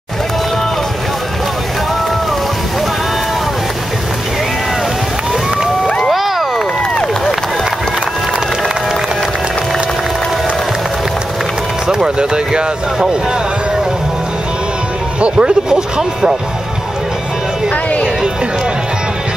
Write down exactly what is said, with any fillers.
Somewhere there they got poles. Oh, where did the poles come from? I...